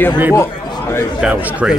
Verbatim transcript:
Yeah, what? That was crazy.